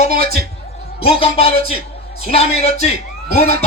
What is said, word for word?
కోపం వచ్చి భూకంపాలు వచ్చి సునామీలు వచ్చి భూమి